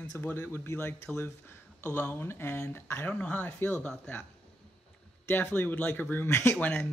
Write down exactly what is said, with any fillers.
of what it would be like to live alone, and I don't know how I feel about that. Definitely would like a roommate when I'm